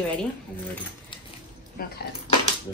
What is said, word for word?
You ready? I'm ready. Okay.